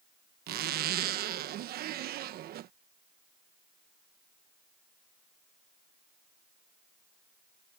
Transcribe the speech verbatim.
(no speech)